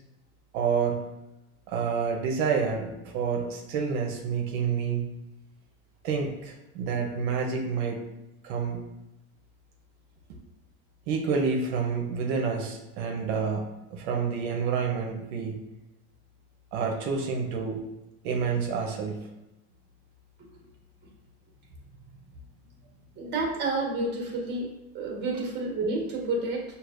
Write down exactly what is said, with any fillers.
or a desire for stillness, making me think that magic might come equally from within us and uh, from the environment we are choosing to immerse ourselves. That's a beautifully uh, beautiful way to put it.